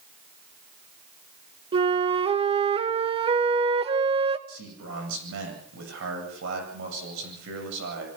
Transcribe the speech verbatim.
See bronzed men with hard, flat muscles and fearless eyes.